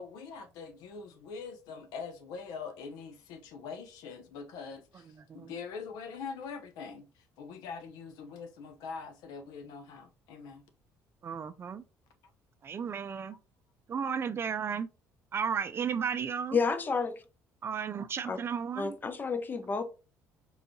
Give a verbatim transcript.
We have to use wisdom as well in these situations, because mm-hmm. there is a way to handle everything, but we got to use the wisdom of God so that we'll know how. Amen. Mm-hmm. Amen. Good morning, Darren. All right. Anybody else? Yeah, I'm trying to. On chapter um, number one? I'm trying to keep both